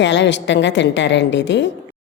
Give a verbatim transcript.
చాలా ఇష్టంగా తింటారండి ఇది.